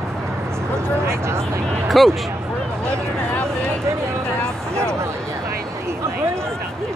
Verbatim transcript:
Coach.